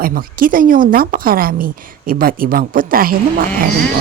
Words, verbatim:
ay makikita nyo napakaraming iba't ibang putahe na maaaring